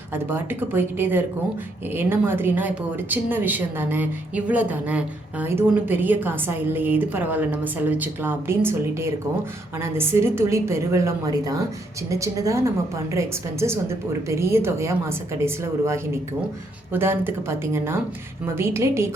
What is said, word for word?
அது பாட்டுக்கு போய்கிட்டே தான் இருக்கும். என்ன மாதிரினா, இப்போ ஒரு சின்ன விஷயம் தானே, இவ்வளோ தானே, இது ஒன்றும் பெரிய காசாக இல்லையே, இது பரவாயில்ல நம்ம செலவிச்சுக்கலாம் அப்படின்னு சொல்லிகிட்டே இருக்கும். ஆனால் அந்த சிறு துளி பெருவெள்ளம் மாதிரி தான் சின்ன சின்னதாக நம்ம பண்ணுற எக்ஸ்பென்சஸ் வந்து ஒரு பெரிய தொகையாக மாத கடைசியில் உருவாகி நிற்கும். உதாரணத்துக்கு பார்த்திங்கன்னா, நம்ம வீட்டிலே டீ